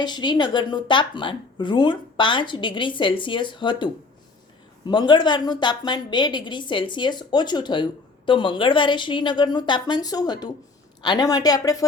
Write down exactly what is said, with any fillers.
શ્રીનગરનું તાપમાન ઋણ પાંચ ડિગ્રી સેલ્સિયસ હતું. મંગળવારનું તાપમાન બે ડિગ્રી સેલ્સિયસ ઓછું થયું. તો મંગળવારે શ્રીનગરનું તાપમાન શું હતું? આના માટે આપણે